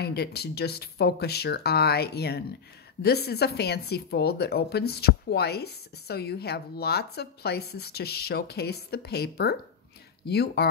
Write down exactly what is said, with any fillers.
it to just focus your eye in. This is a fancy fold that opens twice, so you have lots of places to showcase the paper. You are